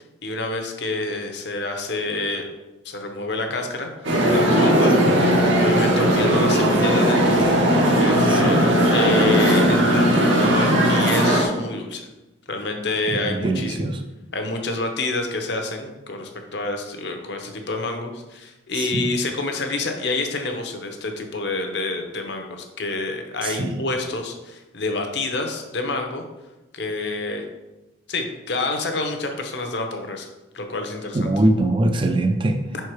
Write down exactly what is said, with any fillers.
y una vez que se hace, se remueve la cáscara, realmente hay muchísimos. Hay muchas batidas que se hacen con respecto a este, con este tipo de mangos y se comercializa, y ahí está el negocio de este tipo de, de, de mangos, que hay puestos de batidas de mango que sí, que han sacado muchas personas de la pobreza, lo cual es interesante. Uy, no, excelente.